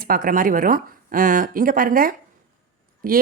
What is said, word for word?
பார்க்குற மாதிரி வரும். இங்கே பாருங்கள்,